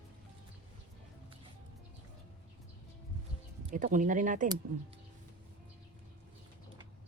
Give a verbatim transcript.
Ito, kunin na rin natin. Hmm.